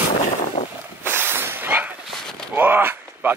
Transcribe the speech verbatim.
Wah,